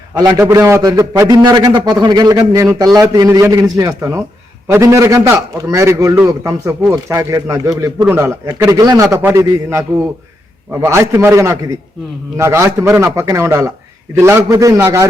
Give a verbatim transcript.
అలాంటప్పుడు ఏమవుతుందంటే పదిన్నర గంట పదకొండు గంటల కంటే నేను తెల్లారితే ఎనిమిది గంటలకు ఇన్సులిన్ వేస్తాను. పదిన్నర గంట ఒక మ్యారీగోల్డ్, ఒక థమ్స్అప్, ఒక చాక్లెట్ నా జోబులు ఎప్పుడు ఉండాలి. ఎక్కడికి వెళ్ళినా నాతో పాటు ఇది నాకు ఆస్తి మరిగా, నాకు ఇది నాకు ఆస్తి మరి నా పక్కనే ఉండాలి. ఇది లేకపోతే నాకు